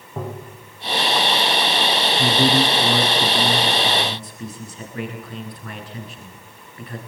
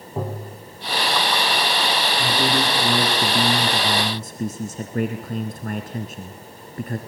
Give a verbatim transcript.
My duties towards the beings of my own species had greater claims to my attention, because